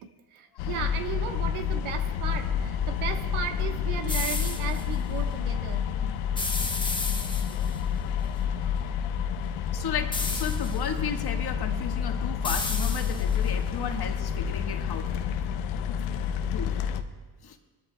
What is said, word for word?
Yeah, and you know what is the best part? The best part is we are learning as we go together. So like so if the world feels heavy or confusing or too fast, remember that literally everyone else is figuring it out too.